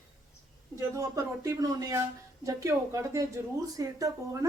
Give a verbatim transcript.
ਜਦੋਂ ਆਪਾਂ ਰੋਟੀ ਬਣਾਉਨੇ ਆ ਜਾਂ ਘਿਓ ਕੱਢਦੇ ਆ ਜ਼ਰੂਰ ਸਿਰ ਢੱਕੋ, ਹਨਾ।